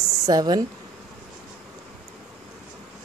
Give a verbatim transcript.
seven